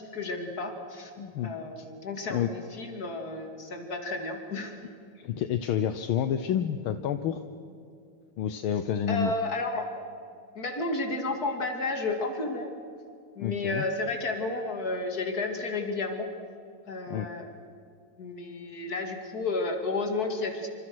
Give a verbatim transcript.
que j'aime pas. Mmh. Heu, tant que c'est un Ouais. bon film, heu, ça me va très bien. OK et tu regardes souvent des films? Tu as le temps pour? Ou c'est Heu, occasionnellement? alors, maintenant que j'ai des enfants en bas âge, un peu moins, mais OK. heu, c'est vrai qu'avant, heu, j'y allais quand même très régulièrement. Heu, Ouais. mais là, du coup, heu, heureusement qu'il y a tout